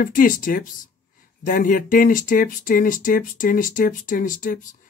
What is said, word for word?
fifty steps, then here ten steps, ten steps, ten steps, ten steps,